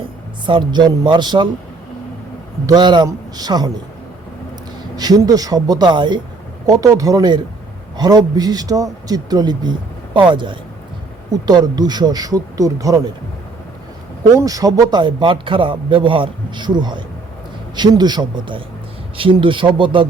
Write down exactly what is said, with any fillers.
Sir John Marshall, Dayaram Sahni. সিন্ধু সভ্যতায় কত ধরনের হরফ বিশিষ্ট চিত্রলিপি পাওয়া যায়? উত্তর দুশো সত্তর ধরনের। কোন সভ্যতায় বাটখারা ব্যবহার শুরু হয়? সিন্ধু সভ্যতায়। সিন্ধু সভ্যতা